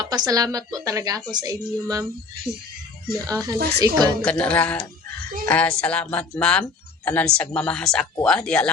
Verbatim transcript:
Pasalamat po talaga ako sa inyo, ma'am. Naahan ikaw. Kanara, uh, salamat, ma'am. Tanan sag mamahas ako, ah. Di alam